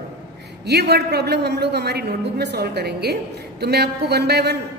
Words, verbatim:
ये word problem हम लोग हमारी नोटबुक में सॉल्व करेंगे, तो मैं आपको वन बाय वन